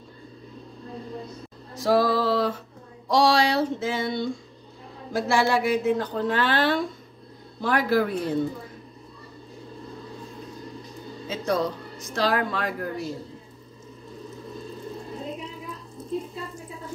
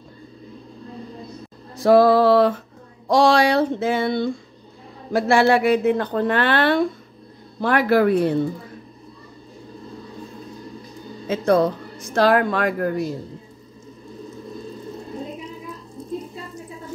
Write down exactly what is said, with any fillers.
So, oil, then maglalagay din ako ng margarine. Ito, Star Margarine.